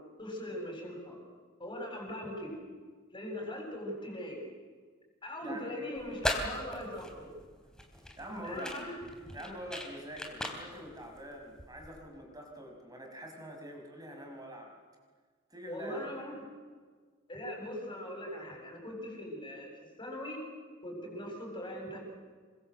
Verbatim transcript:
تفصل الماشين خالص. هو انا كان بعمل كده، تلاقيني دخلت وقمت نايم او تلاقيني مش يا عم اقول لك يا عم اقول لك مذاكر كنت تعبان وعايز اخرج من الضغط وانا تحس ان انا تايه وتقول لي هنام والعب تيجي والله. لا بص انا اقول لك على حاجه، انا كنت في في الثانوي كنت بنفس الطريقه اللي انت